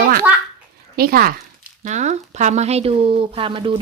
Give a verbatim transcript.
นี่ค่ะเนาะพามาให้ดูพามาดู